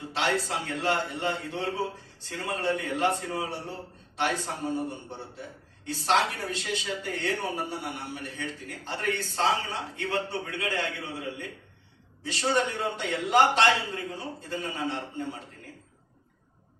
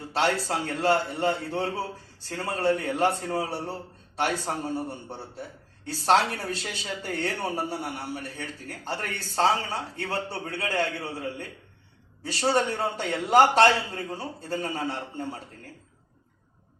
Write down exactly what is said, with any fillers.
ತಾಯಿ ಸಾಂಗ್ ಎಲ್ಲ ಎಲ್ಲ ಇದುವರೆಗೂ ಸಿನಿಮಾಗಳಲ್ಲಿ ಎಲ್ಲ ಸಿನಿಮಾಗಳಲ್ಲೂ ತಾಯಿ ಸಾಂಗ್ ಅನ್ನೋದೊಂದು ಬರುತ್ತೆ. ಈ ಸಾಂಗಿನ ವಿಶೇಷತೆ ಏನು ಅನ್ನೋದನ್ನ ನಾನು ಆಮೇಲೆ ಹೇಳ್ತೀನಿ. ಆದ್ರೆ ಈ ಸಾಂಗ್ನ ಇವತ್ತು ಬಿಡುಗಡೆ ಆಗಿರೋದ್ರಲ್ಲಿ ವಿಶ್ವದಲ್ಲಿರುವಂತ ಎಲ್ಲಾ ತಾಯಂದ್ರಿಗೂ ಇದನ್ನ ನಾನು ಅರ್ಪಣೆ ಮಾಡ್ತೀನಿ.